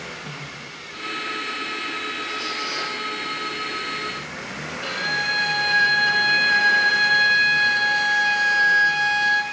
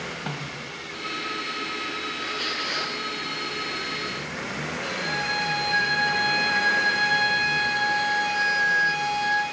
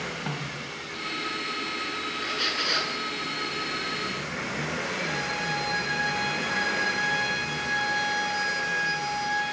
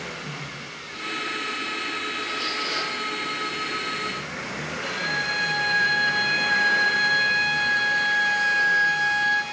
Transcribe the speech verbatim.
(no speech)